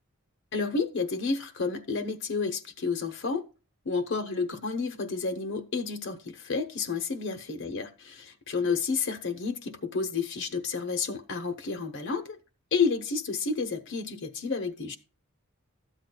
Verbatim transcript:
Alors oui, il y a des livres comme La météo expliquée aux enfants ou encore Le grand livre des animaux et du temps qu'il fait, qui sont assez bien faits d'ailleurs. Puis on a aussi certains guides qui proposent des fiches d'observation à remplir en balade et il existe aussi des applis éducatives avec des jeux.